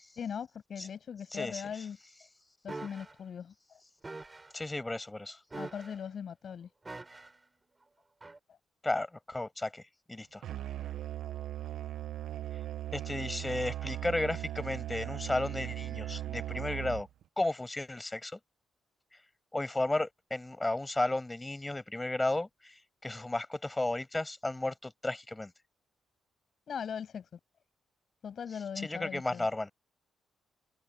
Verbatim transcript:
Sí, ¿no? Porque el hecho de que sea Sí, sí. real lo hace menos turbio. Sí, sí, por eso, por eso. Aparte lo hace matable. Claro, code, saque y listo. Este dice, explicar gráficamente en un salón de niños de primer grado cómo funciona el sexo. O informar en, a un salón de niños de primer grado que sus mascotas favoritas han muerto trágicamente. No, lo del sexo. Total, ya lo Sí, yo creo que es más normal.